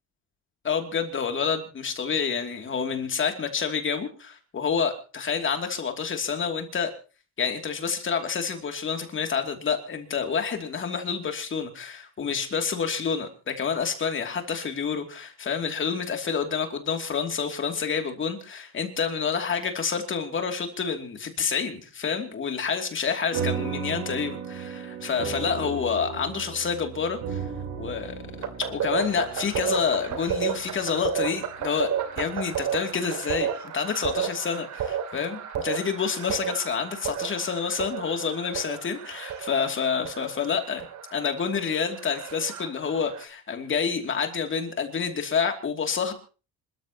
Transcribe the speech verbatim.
اه بجد هو الولد مش طبيعي يعني. هو من ساعة ما تشافي جابه وهو، تخيل عندك سبعتاشر سنة وانت يعني انت مش بس بتلعب اساسي في برشلونة تكملة عدد، لا انت واحد من اهم حلول برشلونة. ومش بس برشلونة، ده كمان اسبانيا حتى في اليورو. فاهم؟ الحلول متقفلة قدامك قدام فرنسا، وفرنسا جايبة جون. انت من ولا حاجة كسرت من بره، شوط من في التسعين، فاهم؟ والحارس مش اي حارس، كان مينيان تقريبا. ف... فلا هو عنده شخصية جبارة. و... وكمان لا، في كذا جول ليه وفي كذا لقطة ليه اللي هو يا ابني انت بتعمل كده ازاي؟ انت عندك سبعتاشر سنة. فاهم؟ انت هتيجي تبص لنفسك انت عندك تسعتاشر سنة مثلا، هو صغير منك بسنتين. ف... ف... ف... فلا انا جون الريال بتاع الكلاسيكو اللي هو قام جاي معدي ما بين قلبين الدفاع وبصاه